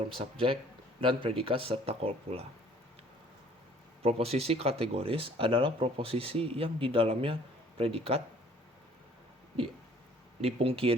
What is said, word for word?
subjek dan predikat serta kopula. Proposisi kategoris adalah proposisi yang di dalamnya predikat dipungkiri